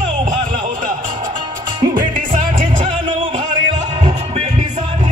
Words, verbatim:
उभारला होता भेटीसाठी छान उभारला भेटीसाठी